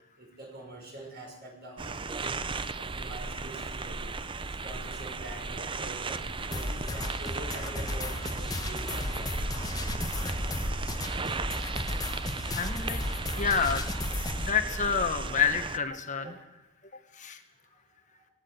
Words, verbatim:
If the commercial aspect of football reminds me sponsorship and exposure, then truly entertainment would be unmatched. I mean, like, yeah, that's a valid concern.